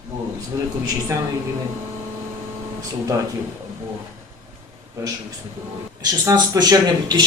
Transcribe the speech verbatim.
або з великою вітчизняною війни солдатів, або Першої світової. шістнадцятого червня дві тисячі